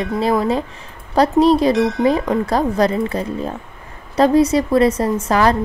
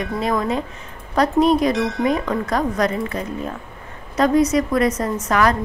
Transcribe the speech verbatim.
ने उन्हें पत्नी के रूप में उनका वरण कर लिया। तभी से पूरे संसार